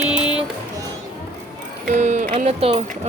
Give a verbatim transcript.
Mm, ano to?